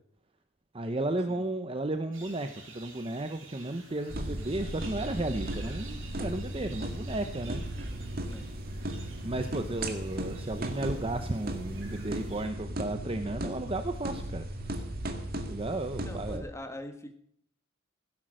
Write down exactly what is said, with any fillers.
Aí ela levou um, ela levou um boneco, tipo, era um boneco que tinha o mesmo peso do bebê, só que não era realista, era um, era um bebê, era uma boneca, né? Mas, pô, se, eu, se alguém me alugasse um, um bebê reborn pra eu ficar lá treinando, eu alugava fácil, cara. Alugava, eu, Não, mas aí fica.